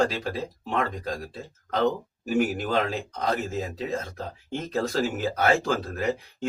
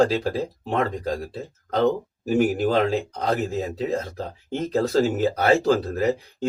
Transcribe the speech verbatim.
ಪದೇ ಪದೇ ಮಾಡಬೇಕಾಗುತ್ತೆ. ಅವು ನಿಮಗೆ ನಿವಾರಣೆ ಆಗಿದೆ ಅಂತೇಳಿ ಅರ್ಥ. ಈ ಕೆಲಸ ನಿಮಗೆ ಆಯಿತು ಅಂತಂದರೆ